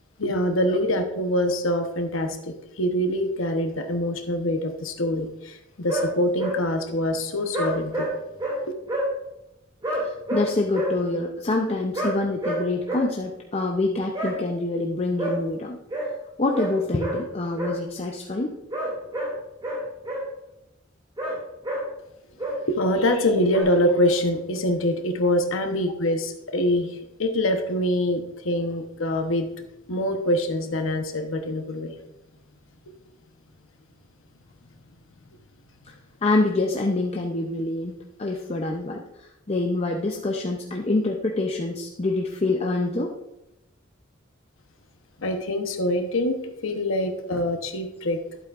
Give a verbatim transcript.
Yeah, the lead actor was uh, fantastic. He really carried the emotional weight of the story. The supporting cast was so solid though. That's a good to hear. Sometimes, even with a great concept, uh, weak acting can really bring a movie down. What about the ending? Uh, was it satisfying? Uh, that's a million dollar question, isn't it? It was ambiguous. I- It left me think uh, with more questions than answers, but in a good way. Ambiguous ending can be brilliant if done well. They invite discussions and interpretations. Did it feel earned though? I think so. It didn't feel like a cheap trick.